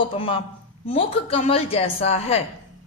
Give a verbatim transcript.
उपमा मुख कमल जैसा है।